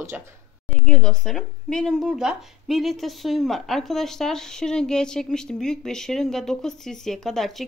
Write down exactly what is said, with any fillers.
olacak. Sevgili dostlarım, benim burada bir litre suyum var. Arkadaşlar şırıngaya çekmiştim. Büyük bir şırınga dokuz cc'ye kadar çek